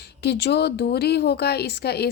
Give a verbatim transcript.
कि जो दूरी होगा इसका